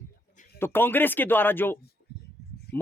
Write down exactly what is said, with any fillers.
तो कांग्रेस के द्वारा जो